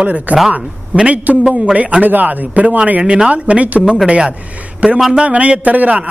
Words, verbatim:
இருக்கிறான். வினை துன்பம் உங்களை அணுகாது. பெருமானை எண்ணினால் வினை துன்பம் கிடையாது. பெருமான் தான் வினையை தருகிறான்.